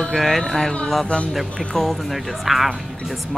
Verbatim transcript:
good, and I love them. They're pickled and they're just, ah, you can just